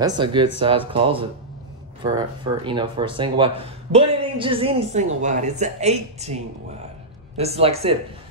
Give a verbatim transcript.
That's a good size closet for, for you know, for a single wide. But it ain't just any single wide. It's an eighteen wide. This is, like I said,